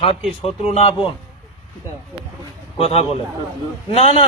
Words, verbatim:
সাক্ষী শত্রু না আপন কথা বলে না না